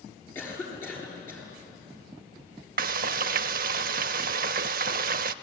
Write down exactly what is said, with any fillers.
(no speech)